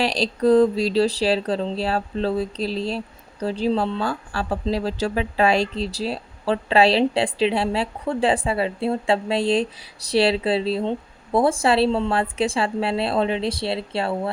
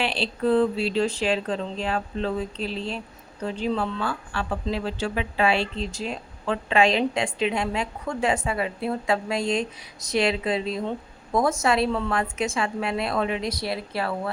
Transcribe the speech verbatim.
मैं एक video share करूँगी आप लोगों के लिए। तो जी मम्मा आप अपने बच्चों पर ट्राई कीजिए, और ट्राई एंड टेस्टेड है, मैं खुद ऐसा करती हूँ तब मैं ये शेयर कर रही हूँ। बहुत सारी मम्माज़ के साथ मैंने ऑलरेडी शेयर किया हुआ